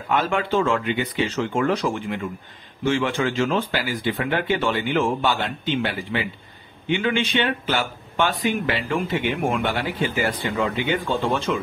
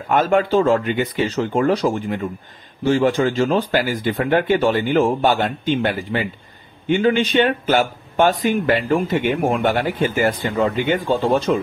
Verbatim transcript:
Alberto রড্রিগেজকে সই করল সবুজ মেরুন। দুই বছরের জন্য স্প্যানিশ ডিফেন্ডারকে দলে নিল বাগান টিম ম্যানেজমেন্ট। ইন্দোনেশিয়ার ক্লাব পাসিং ব্যান্ডং থেকে মোহনবাগানে খেলতে আসছেন রড্রিগেজ। গত বছর